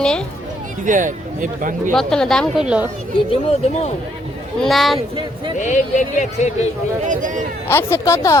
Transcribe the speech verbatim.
নে কি দে এই ভাঙবি বর্তমানে দাম কইলো দেমো দেমো না এই এই এক সেট এক সেট কত